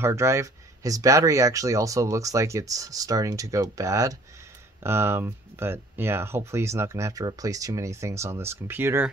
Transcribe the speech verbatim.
hard drive. His battery actually also looks like it's starting to go bad. Um, but yeah, hopefully he's not going to have to replace too many things on this computer.